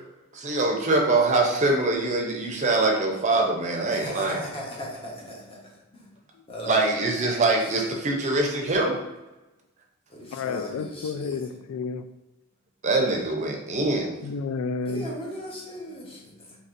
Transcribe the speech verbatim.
See, on trip on how similar you and you sound like your father, man. I ain't lying. uh, like it's just like it's the futuristic hero. All right, let's go ahead. You know. That nigga went in. Yeah,